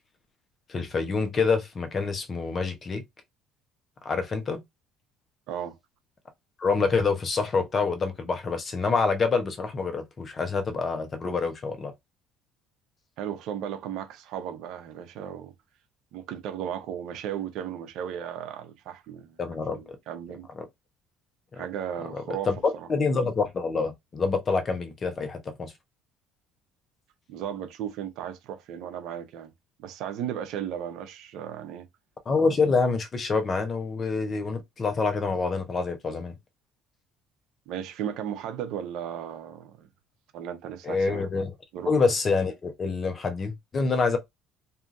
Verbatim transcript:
في الفيوم كده في مكان اسمه ماجيك ليك. عارف انت؟ اه. رملة كده وفي الصحراء وبتاع وقدامك البحر، بس انما على جبل بصراحة ما جربتوش، حاسس هتبقى تجربة روشة والله. حلو، خصوصا بقى لو كان معاك اصحابك بقى يا باشا، وممكن تاخدوا معاكم مشاوي وتعملوا مشاوي على الفحم يا نهار ابيض، يا كاملين. نهار ابيض، يا حاجة نهار ابيض. طب خرافة بصراحة. دي نظبط واحدة والله، نظبط طلع كامبينج كده في اي حتة في مصر. ظبط، تشوف انت عايز تروح فين وانا معاك يعني، بس عايزين نبقى شلة بقى، مبقاش يعني ايه. هو شيء يا عم، نشوف الشباب معانا و... ونطلع طلع كده مع بعضنا، طلع زي بتوع زمان. ماشي، في مكان محدد ولا ولا انت لسه هتسيب إيه، قوي الظروف؟ بس يعني اللي محدد ان انا عايز